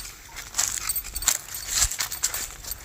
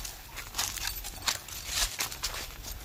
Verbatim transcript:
(no speech)